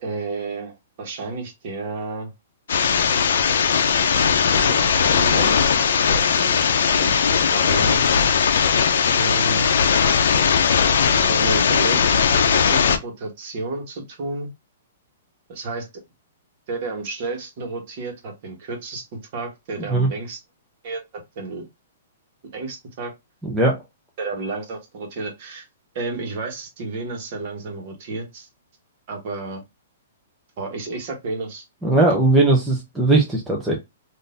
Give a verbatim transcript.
Äh, wahrscheinlich der ähm, hat mit Rotation zu tun. Das heißt, der, der am schnellsten rotiert, hat den kürzesten Tag. Der, der am Mhm. längsten rotiert, hat den längsten Tag. Ja. Der, der am langsamsten rotiert. Ähm, ich weiß, dass die Venus sehr langsam rotiert, aber boah, ich, ich sag Venus. Ja, und Venus ist richtig tatsächlich.